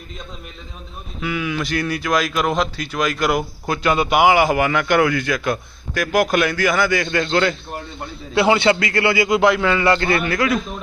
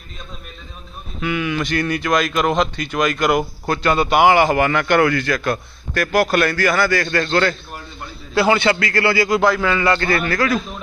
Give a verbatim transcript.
ਹੂੰ ਮਸ਼ੀਨੀ ਚਵਾਈ ਕਰੋ, ਹੱਥੀ ਚਵਾਈ ਕਰੋ, ਖੋਚਾਂ ਤੋਂ ਤਾਂ ਵਾਲਾ ਹਵਾਨਾ ਕਰੋ ਜੀ ਚੈੱਕ। ਤੇ ਭੁੱਖ ਲੈਂਦੀ ਆ ਹਨਾ, ਦੇਖ ਦੇਖ ਗੋਰੇ। ਤੇ ਹੁਣ ਛੱਬੀ ਕਿਲੋ ਜੇ ਕੋਈ ਬਾਈ ਮਿਲਣ ਲੱਗ ਜੇ ਨਿਕਲ ਜੂ।